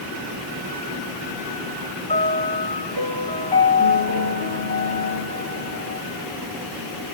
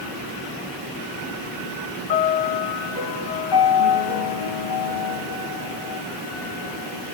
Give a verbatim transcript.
(no speech)